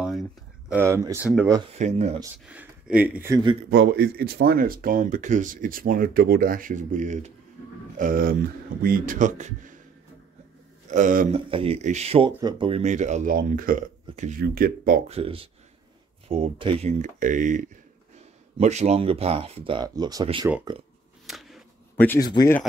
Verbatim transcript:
Um, it's another thing that's it could well it, it's fine that it's gone because it's one of Double Dash's weird. Um, we took um, a, a shortcut, but we made it a long cut because you get boxes for taking a much longer path that looks like a shortcut, which is weird.